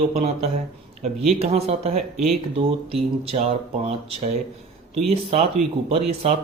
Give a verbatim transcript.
Open आता है। अब ये कहाँ से आता है, एक दो तीन चार पाँच छः, तो ये सात वीक ऊपर, ये सात